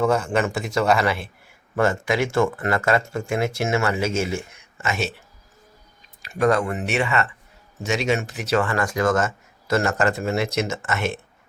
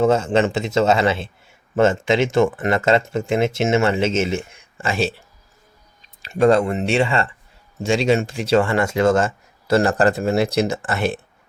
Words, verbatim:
बघा गणपतीचं वाहन आहे बघा, तरी तो नकारात्मकतेने चिन्ह मानले गेले आहे बघा. उंदीर हा जरी गणपतीचे वाहन असले बघा तो नकारात्मकतेने चिन्ह आहे.